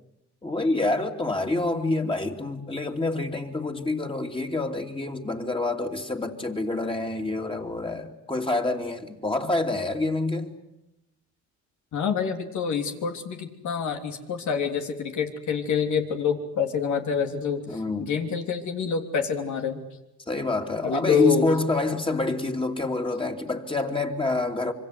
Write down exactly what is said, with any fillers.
वही यार, वो तुम्हारी हॉबी है भाई, तुम लाइक अपने फ्री टाइम पे कुछ भी करो। ये क्या होता है कि गेम्स बंद करवा दो, इससे बच्चे बिगड़ रहे हैं, ये हो रहा है वो हो रहा है, कोई फायदा नहीं है। बहुत फायदा है यार गेमिंग के। हाँ भाई, अभी तो ई स्पोर्ट्स भी कितना ई स्पोर्ट्स आ गए। जैसे क्रिकेट खेल खेल के तो लोग पैसे कमाते हैं, वैसे तो हम्म। गेम खेल खेल के भी लोग पैसे कमा रहे हैं। सही बात है। अभी अबे तो ई स्पोर्ट्स पे भाई सबसे बड़ी चीज लोग क्या बोल रहे होते हैं कि बच्चे अपने अ, घर